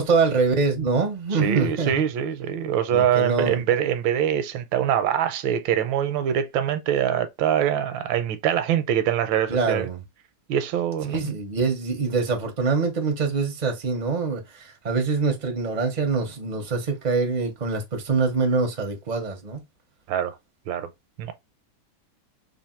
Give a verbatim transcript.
todo al revés, ¿no? Sí, sí, sí, sí. O Como que sea, en, ve- en no. vez de, en vez de sentar una base, queremos irnos directamente a, estar a, a imitar a la gente que está en las redes sociales. Claro. Y eso Sí, no. sí, y, es, y desafortunadamente muchas veces así, ¿no? A veces nuestra ignorancia nos, nos hace caer eh, con las personas menos adecuadas, ¿no? Claro, claro. No.